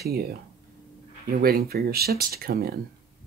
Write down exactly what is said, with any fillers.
to you. You're waiting for your ships to come in.